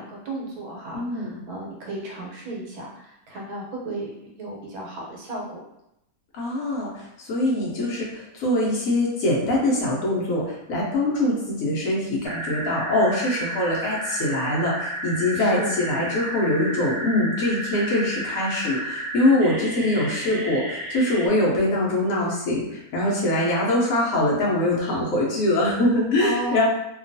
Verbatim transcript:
个动作哈，嗯。呃，你可以尝试一下，看看会不会有比较好的效果。哦，所以你就是做一些简单的小动作，来帮助自己的身体感觉到，哦，是时候了，该起来了，以及在是。起来之后有一种，嗯，这一天正式开始了。因为我之前有试过，就是我有被闹钟闹醒，然后起来牙都刷好了，但我又躺回去了。然哦。